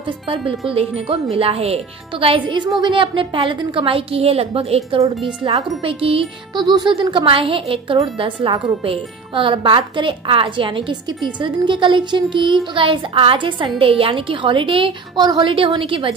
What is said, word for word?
Office पर बिल्कुल देखने को मिला है। तो गाइज इस मूवी ने अपने पहले दिन कमाई की है लगभग एक करोड़ बीस लाख रुपए की, तो दूसरे दिन कमाए हैं एक करोड़ दस लाख रुपए। और अगर बात करें आज यानी कि इसके तीसरे दिन के कलेक्शन की, तो गाइज आज है संडे यानी कि हॉलीडे, और हॉलीडे होने की वजह